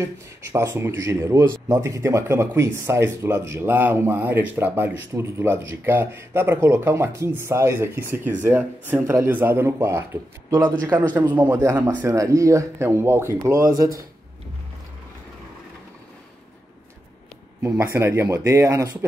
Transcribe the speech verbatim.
Espaço muito generoso. Notem que tem uma cama queen size do lado de lá, uma área de trabalho e estudo do lado de cá. Dá para colocar uma king size aqui, se quiser, centralizada no quarto. Do lado de cá nós temos uma moderna marcenaria, é um walk-in closet. Uma marcenaria moderna, super